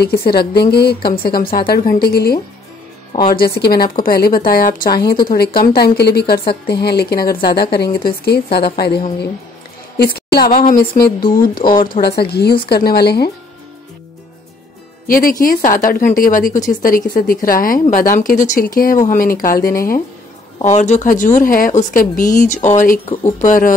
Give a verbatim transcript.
तरीके से रख देंगे कम से कम सात आठ घंटे के लिए। और जैसे कि मैंने आपको पहले बताया, आप चाहें तो थोड़े कम टाइम के लिए भी कर सकते हैं, लेकिन अगर ज़्यादा करेंगे तो इसके ज़्यादा फायदे होंगे। इसके अलावा हम इसमें दूध और थोड़ा सा घी यूज करने वाले हैं। ये देखिए सात आठ घंटे के बाद ही कुछ इस तरीके से दिख रहा है। बादाम के जो छिलके हैं वो हमें निकाल देने हैं और जो खजूर है उसके बीज और एक ऊपर